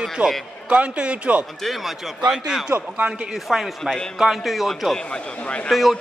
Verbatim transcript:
Your job. Here. Go and do your job. I'm doing my job Go right and do now. your job. I'm going to get you famous, mate. I'm doing, Go and do your I'm job. Doing my job right now. Do your